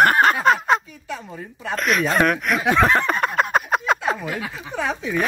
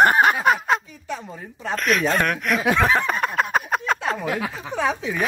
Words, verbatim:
Kita murid terakhir ya. Kita murid terakhir ya.